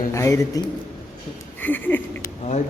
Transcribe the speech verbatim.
ആയിരത്തി